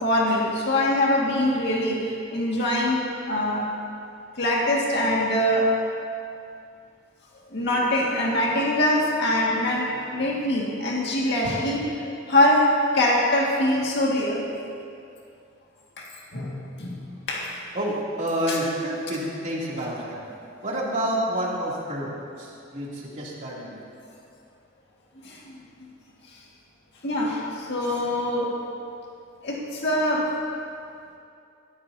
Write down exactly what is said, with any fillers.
for me. So I have been really enjoying uh, Gladys and uh, Notting- uh, Nightingales and Nat- lately, and she lately her character feels so real. Oh, uh, I've heard good things about her. What about one of her books you'd suggest starting with? Yeah, so it's a